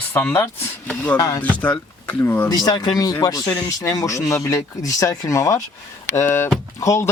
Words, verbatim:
standart. Bu arada ha, dijital klima var. Dijital klimayı ilk başta söylemiştin, en boşunda bile dijital klima var. Ee, kolda